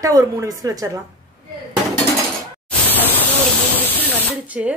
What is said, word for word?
ஒரு மூணு விசில் வச்சிடலாம். ஒரு மூணு விசில் வந்துருச்சு.